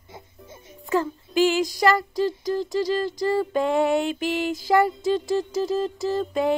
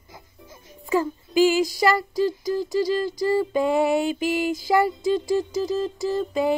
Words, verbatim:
Scum, baby shark, do do do do do, baby shark, do do do do do, baby.